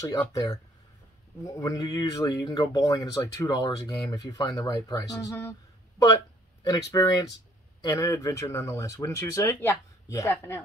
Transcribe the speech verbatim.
actually up there. When you usually, you can go bowling and it's like two dollars a game if you find the right prices. Mm-hmm. But an experience and an adventure nonetheless, wouldn't you say? Yeah, yeah. Definitely.